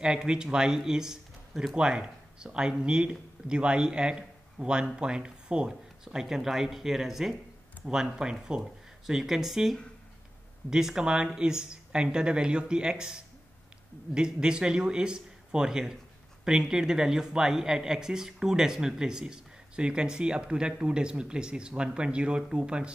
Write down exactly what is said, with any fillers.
at which y is required. So I need the y at one point four. So I can write here as a one point four. So you can see this command is enter the value of the x. This, this value is for here. Printed the value of y at x is two decimal places. So you can see up to the two decimal places, one point zero, two point